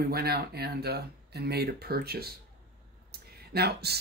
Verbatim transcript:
We went out and uh, and made a purchase. Now,